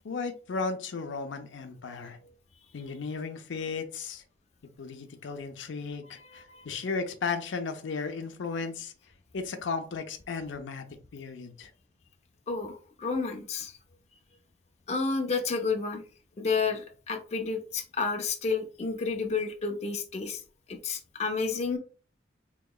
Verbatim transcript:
Quite drawn to Roman Empire. The engineering feats, the political intrigue, the sheer expansion of their influence. It's a complex and dramatic period. Oh, romance. Uh, that's a good one. Their aqueducts are still incredible to these days. It's amazing